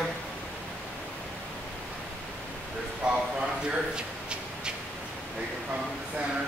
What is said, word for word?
There's Paul front here. Make him come to the center.